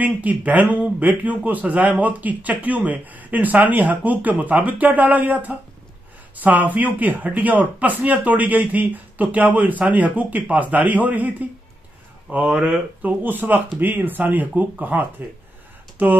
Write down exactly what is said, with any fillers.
की बहनों बेटियों को सजाए मौत की चक्कियों में इंसानी हकूक के मुताबिक क्या डाला गया था? सहाफियों की हड्डियां और पसलियां तोड़ी गई थी तो क्या वो इंसानी हकूक की पासदारी हो रही थी? और तो उस वक्त भी इंसानी हकूक कहां थे? तो